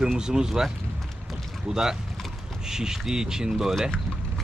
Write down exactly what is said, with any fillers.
kırmızımız var. Bu da şiştiği için böyle